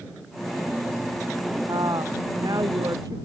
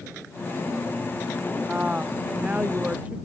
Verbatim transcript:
Ah, now you are